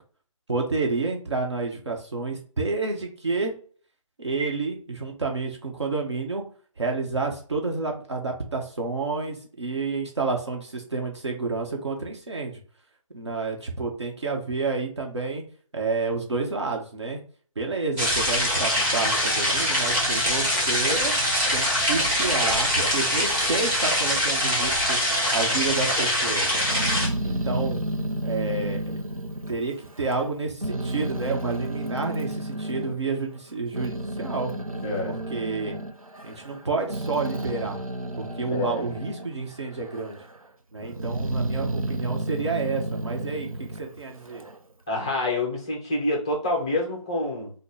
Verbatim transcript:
Poderia entrar nas edificações desde que ele, juntamente com o condomínio, realizasse todas as a- adaptações e instalação de sistema de segurança contra incêndio. Na, tipo, tem que haver aí também é, os dois lados, né? Beleza, você vai entrar com o carro no condomínio, mas assim, você tem que vigiar, porque você está colocando em risco a vida das pessoas. Então, é, teria que ter algo nesse sentido, né? Uma liminar nesse sentido via judici- judicial, É, porque a gente não pode só liberar, porque o, a- o é. risco de incêndio é grande, né? Então, na minha opinião, seria essa. Mas e aí, o que que você tem a dizer? Ah, eu me sentiria total, mesmo com